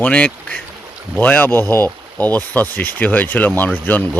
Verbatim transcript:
অনেক ভয়াবহ অবস্থা সৃষ্টি হয়েছিল, মানুষজন